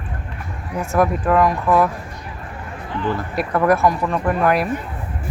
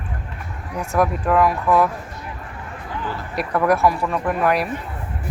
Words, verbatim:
ৰিহাৰ্চেলৰ ভিতৰৰ অংশ দেখুৱাবগৈ সম্পূৰ্ণকৈ নোৱাৰিম।